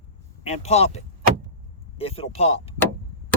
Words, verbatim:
and pop it if it'll pop.